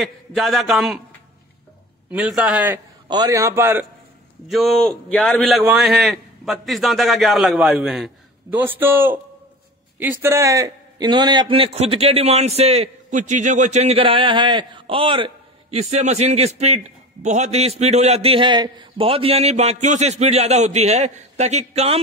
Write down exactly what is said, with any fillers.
ज्यादा काम मिलता है। और यहाँ पर जो ग्यार भी लगवाए हैं, बत्तीस दांता का ग्यार लगवाए हुए हैं। दोस्तों इस तरह इन्होंने अपने खुद के डिमांड से कुछ चीजों को चेंज कराया है और इससे मशीन की स्पीड बहुत ही स्पीड हो जाती है, बहुत यानी बाकियों से स्पीड ज्यादा होती है, ताकि काम